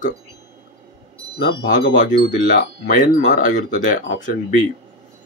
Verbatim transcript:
ನ ಭಾಗವಾಗಿರುವುದಿಲ್ಲ. ಮಯನ್ಮಾರ್ ಆಗಿರುತ್ತದೆ. Option B.